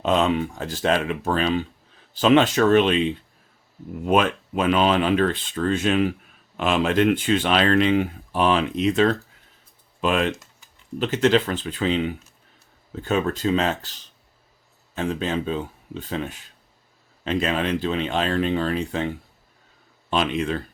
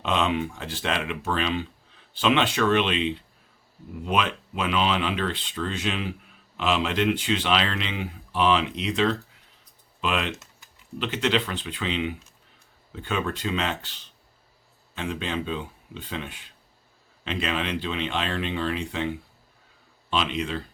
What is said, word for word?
Um, I just added a brim. So I'm not sure really what went on under extrusion. Um, I didn't choose ironing on either, but look at the difference between the Cobra two Max and the Bamboo, the finish. And again, I didn't do any ironing or anything on either.